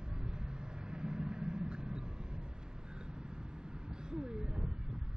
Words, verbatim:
Oh yeah.